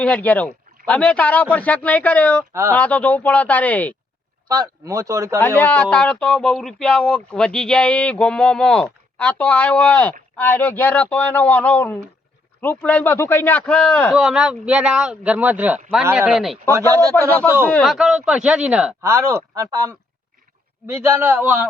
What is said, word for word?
અમે તારા ઉપર શક નહીં કર્યો, આ તો જોવું પડે તારે. તારે તો બહુ રૂપિયા વધી ગયા ગોમો. આ તો આવ્યો આયો ઘેર હતો એનો વાનો રૂપ લઈને બધું કઈ નાખે. તો હમણાં બે દાડા ઘરમાં જ રહ, બહાર નીકળે નહીં. પકડવું પડશે જ ને. હારું બીજા